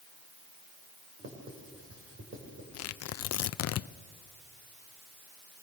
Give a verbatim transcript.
(no speech)